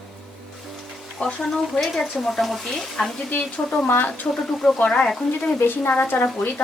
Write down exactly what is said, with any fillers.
কষানো হয়ে গেছে মোটামুটি। আমি যদি ছোট মা ছোট টুকরো করা, এখন যদি আমি বেশি নাড়াচাড়া করি